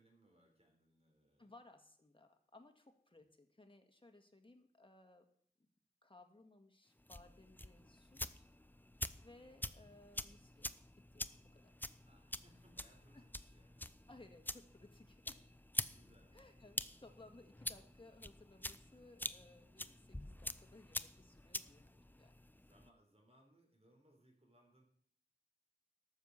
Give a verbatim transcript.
Önemi mi var kendine? Var aslında ama çok pratik. Hani şöyle söyleyeyim, eee, kavrulmamış bademli süt ve eee, bisküvi. Bitti. Bu kadar. Ha, bayağı pratik bir şey. Aynen, çok pratik. Güzel. Yani toplamda iki dakika hazırlaması, eee, bir sekiz dakikada yemesi sürüyor diyebilirim yani. Zama zamanını inanılmaz iyi kullandın.